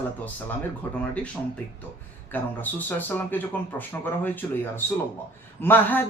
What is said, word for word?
সাল্লামের ঘটনাটি সম্পৃক্ত। কারণ রাসূল সাল্লাল্লাহু আলাইহি ওয়াসাল্লামকে যখন প্রশ্ন করা হয়েছিল, ইয়া রাসূলুল্লাহ মা